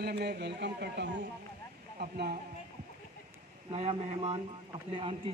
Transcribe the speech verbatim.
मैं वेलकम करता हूँ अपना नया मेहमान अपने आंटी